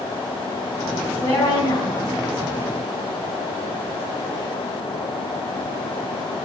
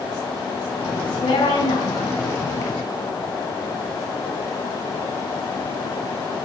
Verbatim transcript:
Where I am.